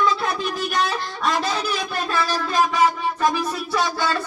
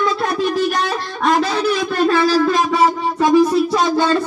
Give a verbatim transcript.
मुख्य अतिथि गण आदरणीय प्रधान अध्यापक सभी शिक्षक गण